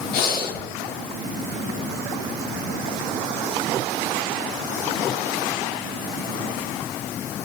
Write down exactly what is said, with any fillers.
(no speech)